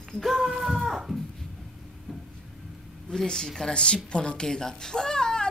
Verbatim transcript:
が嬉しいから尻尾の毛がふわー